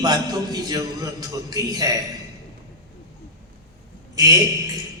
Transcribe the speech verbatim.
बातों की जरूरत होती है। एक,